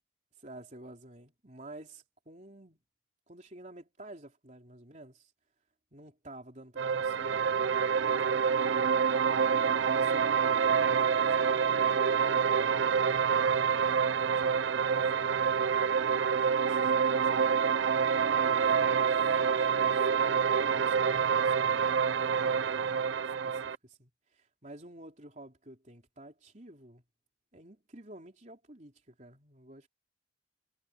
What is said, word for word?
Ah, você gosta também. Mas com... quando eu cheguei na metade da faculdade, mais ou menos, não tava dando pra conciliar tanto trabalho e estudar. Aí acabei tirando é, concurso aqui pra U F e já precisei fazer já faz, acho que uns três, quatro anos sem fazer nada específico assim. Mas um outro hobby que eu tenho que tá ativo é incrivelmente geopolítica, cara. Eu gosto.